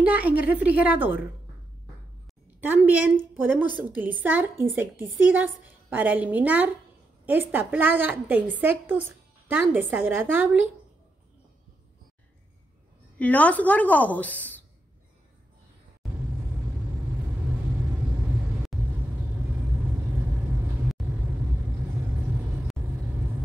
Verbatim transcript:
en el refrigerador. También podemos utilizar insecticidas para eliminar esta plaga de insectos tan desagradable. Los gorgojos.